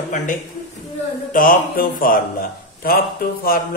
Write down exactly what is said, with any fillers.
చెప్పండి top two formula top two formula